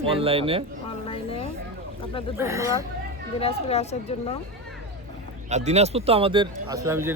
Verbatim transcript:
অনলাইনে অনলাইনে আপনাদের ধন্যবাদ দিনাজপুরে আসার জন্য। আর দিনাজপুর তো আমাদের আসলে আমি যে